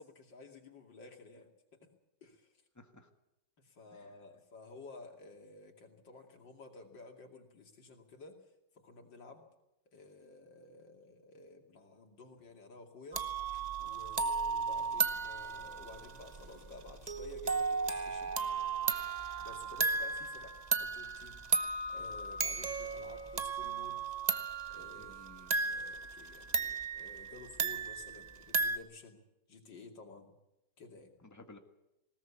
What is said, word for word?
ما كانش عايز يجيبه بالاخر يعني. ف... فهو آه، كان طبعا كان هما طب- جابوا البلاي ستيشن وكده، فكنا بنلعب آه، آه، من عندهم يعني انا واخويا. و- وبعدين آه، وبعدين بقى خلاص بقى بعد شويه جبنا احنا بلاي ستيشن بس، بدأنا بقى فيفا بقى التيم تيم. آه بعدين العاب ستوري مود، آه يعني جاد اوف وور مثلا، ريد ريدemption، جي تي اي طبعا كده يعني. انا بحب